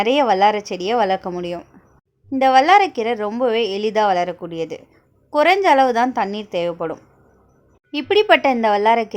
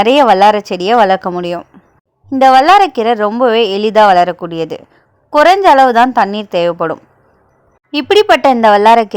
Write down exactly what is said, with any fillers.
நிறைய வல்லாரை செடியை வளர்க்க முடியும். இந்த வல்லாரைக்கீரை ரொம்பவே எளிதாக வளரக்கூடியது. குறைஞ்ச அளவு தான் தண்ணீர் தேவைப்படும். இப்படிப்பட்ட இந்த வல்லாரைக்கீரை